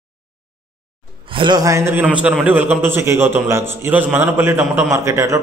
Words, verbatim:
Hello hi అందరికీ నమస్కారం అండి. Welcome to CK Gautam vlogs. ఈరోజు మదనపల్లి టమాటో మార్కెట్ యార్డ్లో